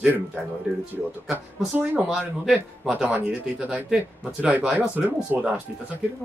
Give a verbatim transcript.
ジェルみたいのを入れる治療とか、まあ、そういうのもあるので、まあ、頭に入れていただいて、まあ、辛い場合はそれも相談していただけるの